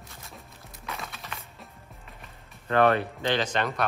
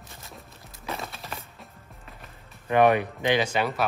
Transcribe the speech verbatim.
Rồi, đây là sản phẩm